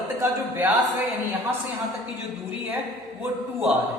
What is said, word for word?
वृत्त का जो व्यास है यानी यहां से यहां तक की जो दूरी है वो टू आर है।